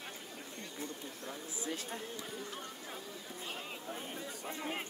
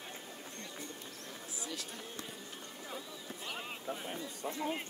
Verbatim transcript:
Cintura por trás. Sexta. Tá vendo?